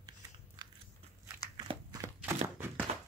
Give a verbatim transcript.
(no speech)